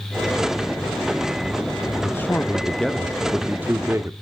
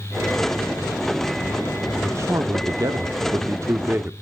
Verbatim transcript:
Smuggling together would be too big a